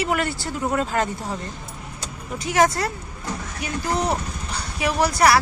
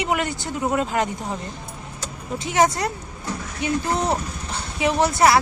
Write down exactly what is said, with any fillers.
বলে দিচ্ছে দুটো করে ভাড়া দিতে হবে। তো ঠিক আছে, কিন্তু কেউ বলছে